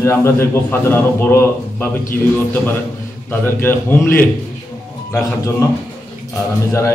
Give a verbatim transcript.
আমরা দেখব ফাদার আরও বড়োভাবে কী করতে পারে তাদেরকে হোমলি রাখার জন্য। আর আমি যারা